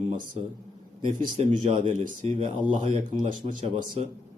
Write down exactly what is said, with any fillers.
nefisle mücadelesi ve Allah'a yakınlaşma çabası